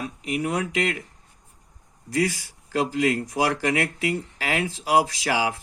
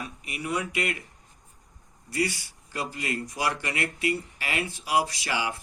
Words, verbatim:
invented this coupling for connecting ends of shafts